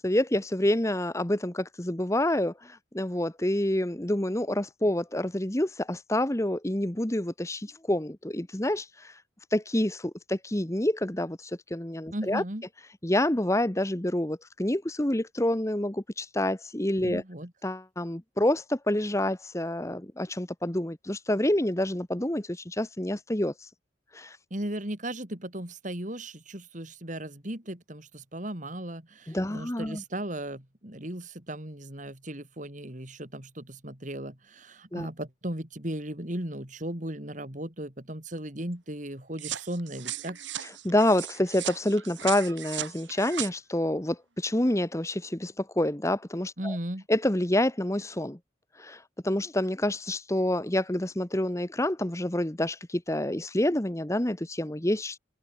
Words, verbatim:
совет. Я всё время об этом как-то забываю, вот, и думаю: "Ну, раз повод разрядился, оставлю и не буду его тащить в комнату". И ты знаешь, в такие сл в такие дни, когда вот всё-таки он у меня на Мгм. зарядке, я, бывает, даже беру вот книгу свою электронную, могу почитать Ну или вот. там просто полежать, а, о чём-то подумать, потому что времени даже на подумать очень часто не остаётся. И наверняка же ты потом встаёшь и чувствуешь себя разбитой, потому что спала мало, потому что Да. листала рилсы там, не знаю, в телефоне или ещё там что-то смотрела. Да. А потом ведь тебе или или на учёбу, или на работу, и потом целый день ты ходишь сонная, ведь так? Да, вот, кстати, это абсолютно правильное замечание, что вот почему меня это вообще всё беспокоит, да, потому что М. это влияет на мой сон. Потому что мне кажется, что я когда смотрю на экран, там уже вроде даже какие-то исследования, да, на эту тему есть, ш